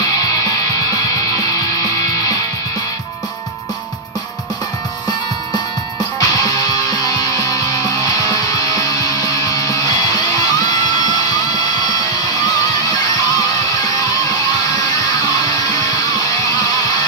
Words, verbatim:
(no speech)